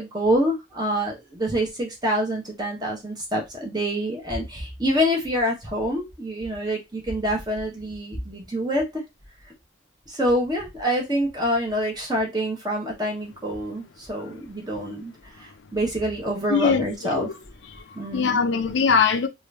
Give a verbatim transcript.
goal, uh let's say six thousand to ten thousand steps a day. And even if you're at home, you, you know like you can definitely do it. So yeah, I think, uh you know like starting from a tiny goal, so you don't basically overwhelm Yes, yourself. yes. Yeah, Mm. maybe I'll do